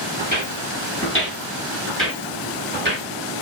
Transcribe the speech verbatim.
(no speech)